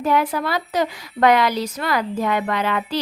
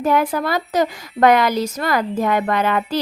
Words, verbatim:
अध्याय समाप्त. बयालीसवां अध्याय बाराती